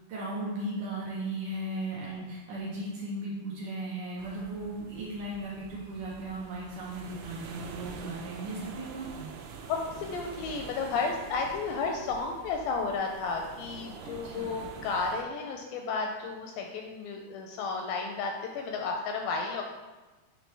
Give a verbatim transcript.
Crowd भी गा रही है एंड अरिजीत सिंह भी पूछ रहे हैं, मतलब वो एक लाइन गा के चुप हो जाते हैं और माइक सामने दिखाते हैं और लोग गा रहे हैं, ये सब भी हुआ? एब्सोल्युटली, मतलब हर आई थिंक हर सॉन्ग पे ऐसा हो रहा था कि जो वो गा रहे हैं उसके बाद जो सेकंड सॉन्ग लाइन गाते थे, मतलब आफ्टर अ वाइल